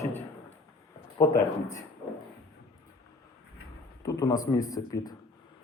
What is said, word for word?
По техніці. Тут у нас місце під